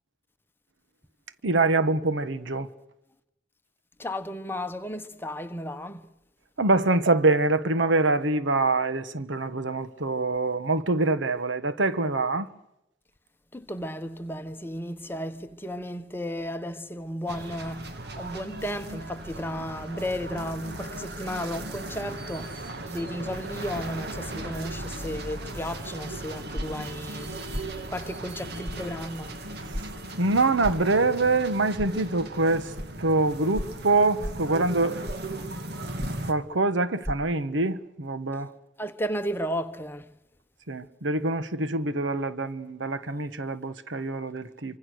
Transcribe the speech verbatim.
Ilaria, buon pomeriggio. Ciao Tommaso, come stai? Come va? Abbastanza bene, la primavera arriva ed è sempre una cosa molto, molto gradevole. Da te come va? Tutto bene, tutto bene, sì, inizia effettivamente ad essere un buon, un buon tempo, infatti tra breve, tra qualche settimana avrò un concerto dei Kings of Leon, non so se li conosci, se ti piacciono, se anche tu hai qualche concerto in programma. Non a breve, mai sentito questo gruppo? Sto guardando qualcosa che fanno indie? Vabbè. Alternative rock. Sì, li ho riconosciuti subito dalla, da- dalla camicia da boscaiolo del tipo.